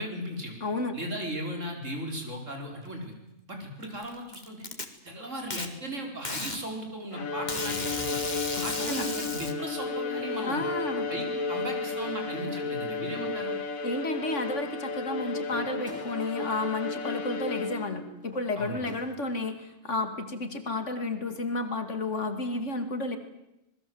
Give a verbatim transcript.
వినిపించేవి. అవును. లేదా ఏవైనా దేవుడి శ్లోకాలు అటువంటివి. బట్ ఇప్పుడు కాలంలో చూస్తుంటే తెల్లవారు లెక్కనే ఒక హై సౌండ్‌తో ఉన్న పాటలని పాటలన్నీ విన్న సౌండ్‌లని మనం పైకి కంబ్యాక్ ఇస్తున్నామని నాకు అనిపించట్లేదండి. మీరేమంటారు? ఏంటంటే అదివరకు చక్కగా మంచి పాటలు పెట్టుకొని ఆహ్, మంచి పలుకులతో లెగిసేవాళ్ళం. ఇప్పుడు లెగడం అవునండి. లెగడంతోనే ఆహ్, పిచ్చి పిచ్చి పాటలు వింటూ సినిమా పాటలు అవి ఇవి అనుకుంటూ లే